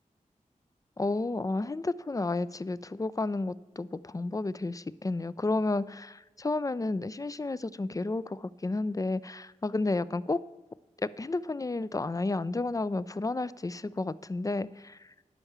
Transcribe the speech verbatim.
어 아 핸드폰을 아예 집에 두고 가는 것도 뭐 방법이 될 수 있겠네요. 그러면 처음에는 네 심심해서 좀 괴로울 것 같긴 한데 아 근데 약간 꼭 약 핸드폰 일도 안 아예 안 들고 나가면 불안할 수도 있을 것 같은데